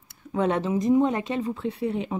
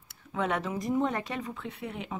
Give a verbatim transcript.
Voilà, donc dites-moi laquelle vous préférez entre